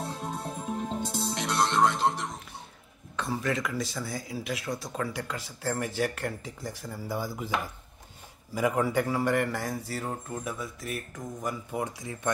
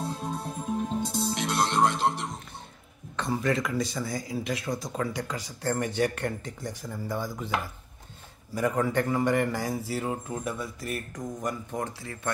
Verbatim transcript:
Complete condition है। Interest हो तो कांटेक्ट कर सकते हैं। मैं Jack anti collection Ahmedabad Gujarat. मेरा कांटेक्ट नंबर है nine zero two three three to one four three five.